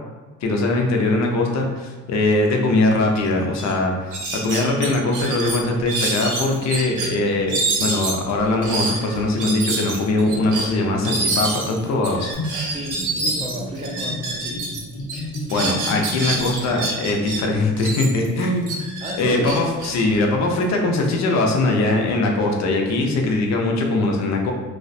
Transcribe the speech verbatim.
que no sea en el interior en la costa, eh, de comida rápida. O sea, la comida rápida en la costa creo que es bastante destacada porque, eh, bueno, ahora hablamos con otras personas y me han dicho que no han comido una cosa llamada salchipapa. ¿Tú has probado? Sí, papá, tú ya probaste aquí. Bueno, aquí en la costa es diferente. Ah, Eh, sí. Papas, sí, la papa frita con salchicha lo hacen allá en la costa y aquí se critica mucho como lo hacen en la costa.